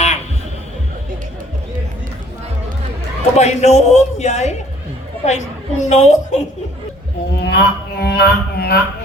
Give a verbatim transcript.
ก็ใบโน้มใหญ่ก็ใบกุ้งโน้มงะงะงะ